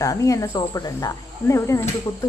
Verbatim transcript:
നീ എന്നെ സോപ്പിടണ്ട. ഇന്ന് എവിടെ നിനക്ക് കുത്തു